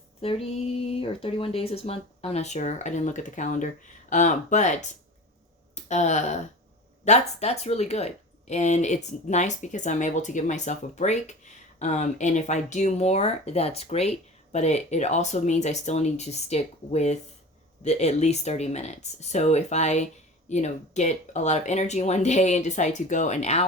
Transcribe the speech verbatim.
thirty or thirty-one days this month. I'm not sure. I didn't look at the calendar. Um, but uh, that's that's really good. And it's nice because I'm able to give myself a break. Um, and if I do more, that's great. But it, it also means I still need to stick with the, at least thirty minutes. So if I, you know, get a lot of energy one day and decide to go an hour,